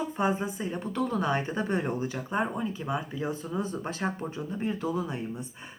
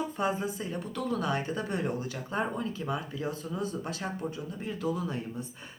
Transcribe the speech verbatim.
Çok fazlasıyla bu dolunayda da böyle olacaklar. on iki Mart biliyorsunuz Başak Burcu'nda bir dolunayımız.